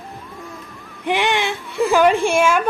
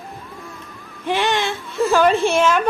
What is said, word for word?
হ্যাঁ, হ্যাঁ